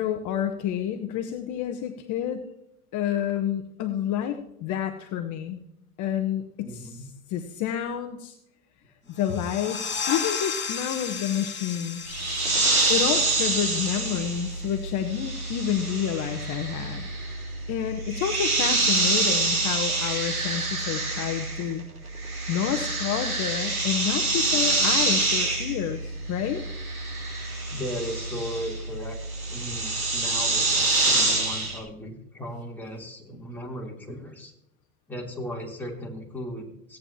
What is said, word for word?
arcade recently as a kid. Um, I like that for me. And Mhm. it's the sounds, the lights, even the smell of the machine. It all triggered memories which I didn't even realize I had. And it's also fascinating how our senses are tied to nostalgia and not just our eyes or ears, right? That is totally correct. Mm, Smell is actually one of the strongest memory triggers. That's why certain food